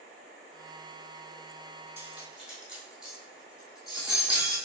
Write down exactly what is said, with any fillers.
(no speech)